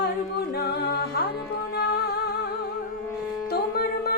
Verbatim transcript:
হারবো না, হারবো না।